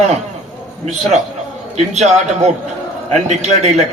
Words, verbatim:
Mishra, Incha Art Board and declared elected.